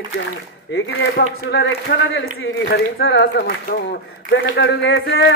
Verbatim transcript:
ఎగిరే పక్షుల రెక్కల తెలిసి విహరించరా సమస్తం వెనకడుగేసే